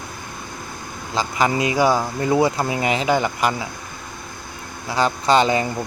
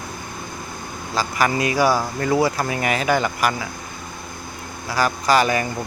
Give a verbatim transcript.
หลักพันนี้ก็ไม่รู้ว่าทำยังไงให้ได้หลักพันอ่ะนะครับค่าแรงผม